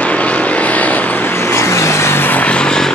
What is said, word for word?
(no speech)